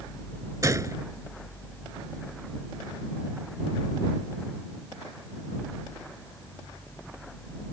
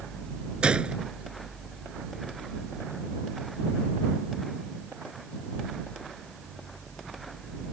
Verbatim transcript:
(no speech)